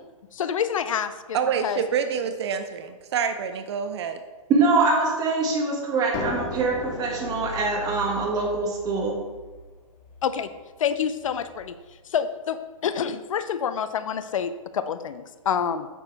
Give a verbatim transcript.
So the reason I ask is oh wait, because... Brittany was answering. Sorry, Brittany, go ahead. No, I was saying she was correct. I'm a paraprofessional at um, a local school. Okay, thank you so much, Brittany. So the first and foremost, I want to say a couple of things. Um,